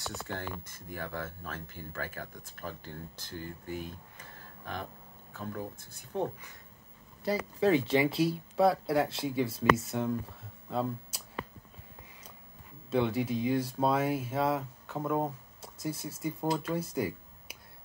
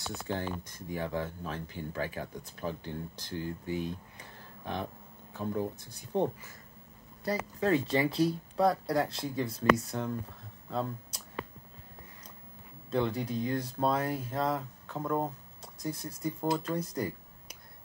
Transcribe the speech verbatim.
This is going to the other nine pin breakout that's plugged into the uh, Commodore sixty-four. Okay, very janky, but it actually gives me some um, ability to use my uh, Commodore C sixty-four joystick.